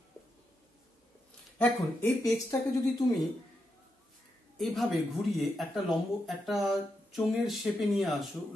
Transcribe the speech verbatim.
এখন এই পেজটাকে যদি তুমি এইভাবে ঘুরিয়ে একটা লম্ব একটা চোঙের শেপে নিয়ে আসো,